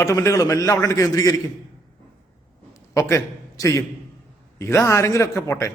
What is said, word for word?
ഡിപ്പാർട്ട്മെന്റുകളും എല്ലാം അവിടെ കേന്ദ്രീകരിക്കും, ഒക്കെ ചെയ്യും. ഇതാരെങ്കിലുമൊക്കെ പോട്ടെ,